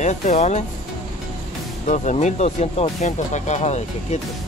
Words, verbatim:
Este vale doce mil doscientos ochenta esta caja de quequitos.